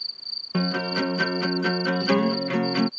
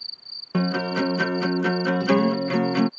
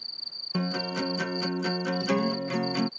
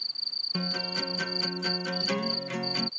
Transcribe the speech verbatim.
(no speech)